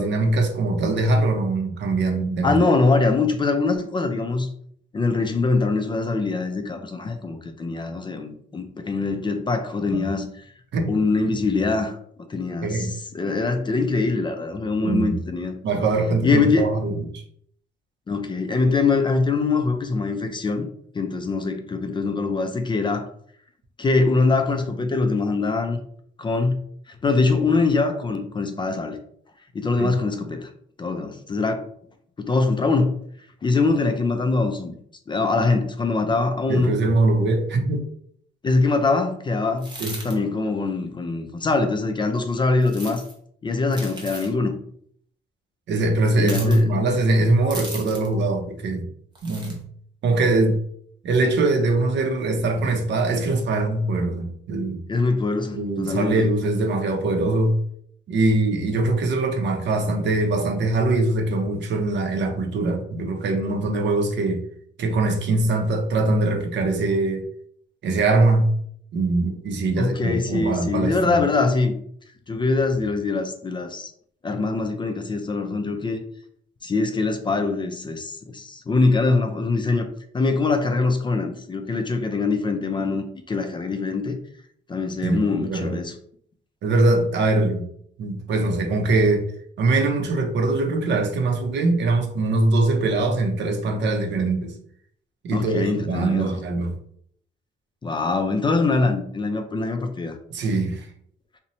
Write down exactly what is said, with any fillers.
dinámicas como tal de Halo no cambian Ah, no, demasiado. no varía mucho. Pues algunas cosas, digamos, en el Reach implementaron eso de las habilidades de cada personaje, como que tenías, no sé, un, un pequeño jetpack, o tenías una invisibilidad, o Eh, tenías... Era, era- era increíble, la verdad, era un juego muy, muy mm, entretenido. Me acabo de dar cuenta Y ahí que no metí, trabajo mucho. ok, ahí metí, ahí metí un modo de juego que se llama Infección, que entonces no sé, creo que entonces nunca lo jugaste, que era que uno andaba con escopeta y los demás andaban con... Pero de hecho uno iniciaba con, con espada de sable y todos los demás Sí. con escopeta, todos los demás. Entonces era pues, todos contra uno. Y ese uno tenía que ir matando a un zombie, a, a la gente. Entonces cuando mataba a Siempre uno, ese no lo jugué. ese que mataba quedaba Sí. también como con, con, con sable. Entonces se quedan dos con sable y los demás, y así hasta que no quedara ninguno. Ese, pero ese, Y ya eso, se... malas, ese, ese modo recuerdo haberlo jugado, porque bueno, como que el hecho de, de uno ser, estar con espada, es que la espada es muy poderosa. El, Es muy poderoso, el sable de totalmente. luz es demasiado poderoso. Y, y yo creo que eso es lo que marca bastante, bastante Halo y eso se quedó mucho en la, en la cultura. Yo creo que hay un montón de juegos que, que con skins tanta- tratan de replicar ese, ese arma. Y, y sí, ya se Ok, quedó como sí, para, sí. la Es verdad, es historia. verdad, sí. Yo creo que de las, de las, de las, de las armas más icónicas, sí, es toda la razón. Yo creo que sí, es que la espada pues, es, es, es única, ¿no? Es, una- es un diseño. También como la cargan los Covenants. Yo creo que el hecho de que tengan diferente mano y que la cargue diferente, también se ve Sí, muy, es muy chévere verdad. eso. Es verdad, a ver, pues no sé, como que a mí me vienen muchos recuerdos. Yo creo que la vez que más jugué éramos como unos doce pelados en tres pantallas diferentes y Ok, todos jugando entretenido. Halo. Wow, entonces una LAN, en la misma, en la misma partida. Sí,